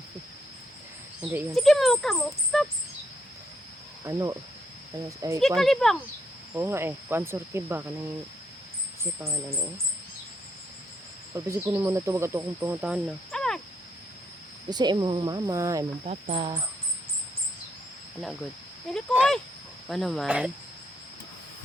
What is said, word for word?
Hindi yan. Sige mo ka mo. Stop. Ano? Ay, ay, sige kwan, kalibang. Oo nga eh. Kuan surkib ba? Kanang sipangan ano eh. Pagpasig ko ni muna ito. Wag ito akong tungutan na. Aman. Kasi imong mama, imong papa. Ano agad? Hindi ko eh. Ano man?